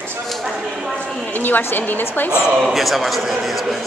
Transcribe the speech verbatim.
And you watched the Indina's Place? Yes, I watched the Indina's Place.